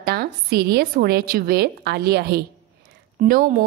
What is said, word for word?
आता सिरियस होण्याची वेळ आली आहे. नो मोर